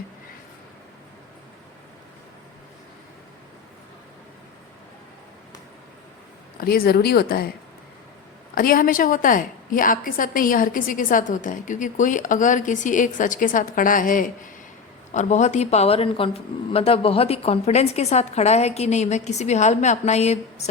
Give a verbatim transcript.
और ये ज़रूरी होता है, और ये हमेशा होता है। ये आपके साथ नहीं, ये हर किसी के साथ होता है। क्योंकि कोई अगर किसी एक सच के साथ खड़ा है और बहुत ही पावर एंड मतलब बहुत ही कॉन्फिडेंस के साथ खड़ा है कि नहीं, मैं किसी भी हाल में अपना ये